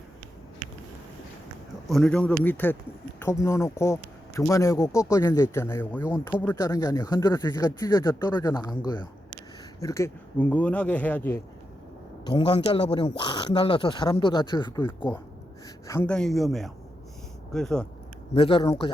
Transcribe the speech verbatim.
어느 정도 밑에 톱 넣어놓고 중간에 요거 꺾어진 데 있잖아요. 요거 요건 톱으로 자른 게 아니에요. 흔들어서 지가 찢어져 떨어져 나간 거예요. 이렇게 은근하게 해야지 동강 잘라버리면 확 날라서 사람도 다칠 수도 있고 상당히 위험해요. 그래서 매달아 놓고